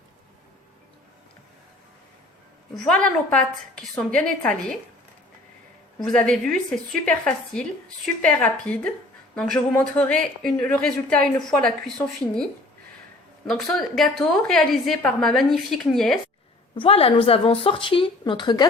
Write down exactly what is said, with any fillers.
Voilà nos pâtes qui sont bien étalées. Vous avez vu, c'est super facile, super rapide. Donc je vous montrerai une, le résultat une fois la cuisson finie. Donc ce gâteau réalisé par ma magnifique nièce. Voilà, nous avons sorti notre gâteau.